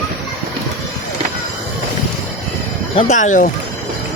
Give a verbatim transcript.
Saan tayo?